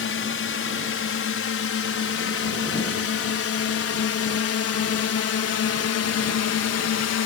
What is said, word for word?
(no speech)